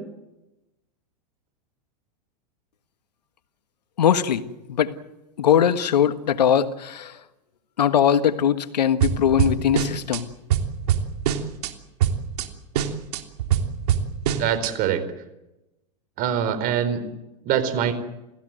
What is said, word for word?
Mostly, but Godel showed that all not all the truths can be proven within a system. That's correct. Uh, and that's my